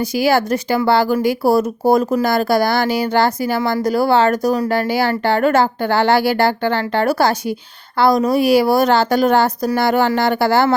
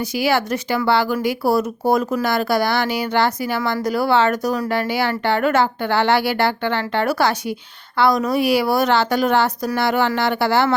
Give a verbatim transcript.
మనిషి అదృష్టం బాగుండి కోరు కోలుకున్నారు కదా, నేను రాసిన మందులు వాడుతూ ఉండండి అంటాడు డాక్టర్. అలాగే డాక్టర్ అంటాడు కాశీ. అవును, ఏవో రాతలు రాస్తున్నారు అన్నారు కదా,